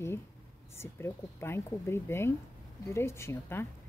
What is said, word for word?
E se preocupar em cobrir bem direitinho, tá?